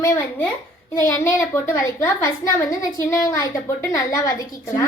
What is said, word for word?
வந்து இந்த எண்ணெயில போட்டு வதக்கலாம். ஃபர்ஸ்ட் நான் வந்து இந்த சின்ன வெங்காயத்தை போட்டு நல்லா வதக்கிக்கலாம்.